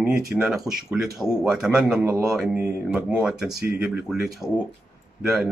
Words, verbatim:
نيتي ان انا اخش كليه حقوق، واتمنى من الله ان المجموع التنسيقي يجيب لي كليه حقوق. ده